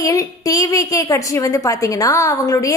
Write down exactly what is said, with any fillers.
T V K கட்சி வந்து பாத்தீங்கன்னா அவங்களுடைய